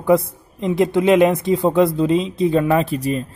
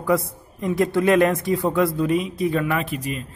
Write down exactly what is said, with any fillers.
Focus इनके तुल्य lens की फोकस दूरी की गणना कीजिए।